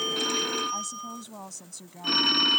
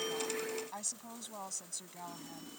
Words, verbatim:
I suppose well, said Sir Gawain.